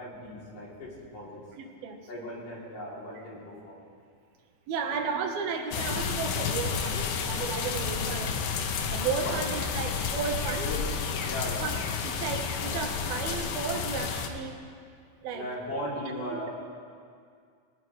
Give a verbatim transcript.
Means like fixed deposits, Yes. like one can yeah one can go for. Yeah, and also like you can also go for gold farming. I mean, I don't know if you heard of that. A gold farming is like gold farming. Yeah, yeah. But it's like instead of buying gold, you actually like Yeah, bond you are